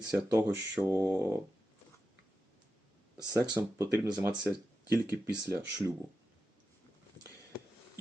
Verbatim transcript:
того, що сексом потрібно займатися тільки після шлюбу.